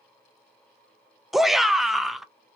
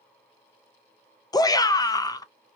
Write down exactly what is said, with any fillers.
Hoo-yah!